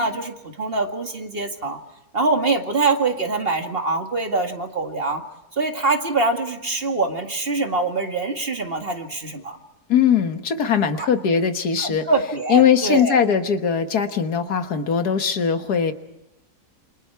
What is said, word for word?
就是普通的工薪阶层，然后我们也不太会给他买什么昂贵的什么狗粮，所以他基本上就是吃我们吃什么，我们人吃什么他就吃什么。嗯，这个还蛮特别的，其实。很特别，因为现在对。的这个家庭的话，很多都是会